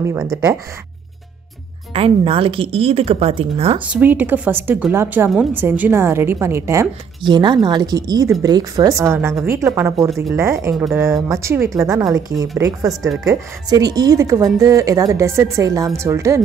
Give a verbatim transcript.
வந்துட்டேன். அண்ட் நாளைக்கு ஈதுக்கு பார்த்தீங்கன்னா ஸ்வீட்டுக்கு ஃபஸ்ட்டு குலாப் ஜாமுன் செஞ்சு நான் ரெடி பண்ணிட்டேன். ஏன்னா நாளைக்கு ஈது பிரேக்ஃபாஸ்ட் நாங்கள் வீட்டில் பண்ண போகிறது இல்லை, எங்களோட மச்சி வீட்டில் தான் நாளைக்கு பிரேக்ஃபாஸ்ட் இருக்குது. சரி ஈதுக்கு வந்து ஏதாவது டெசர்ட் செய்யலாம்னு சொல்லிட்டு